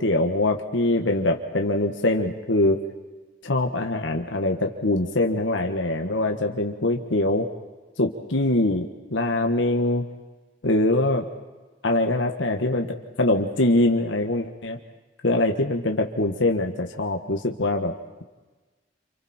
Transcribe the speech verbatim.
เตี๋ยวเพราะว่าพี่เป็นแบบเป็นมนุษย์เส้นคือชอบอาหารอะไรตระกูลเส้นทั้งหลายแหล่ไม่ว่าจะเป็นก๋วยเตี๋ยวสุกี้ราเมงหรือว่าแบบอะไรก็แล้วแต่ที่มันขนมจีนอะไรพวกเนี้ยคืออะไรที่มันเป็นตระกูลเส้นน่ะจะชอบรู้สึกว่าแบบ